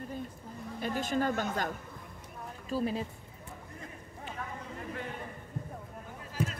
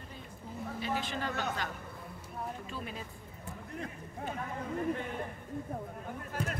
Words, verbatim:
Additional Bangzao. Two minutes.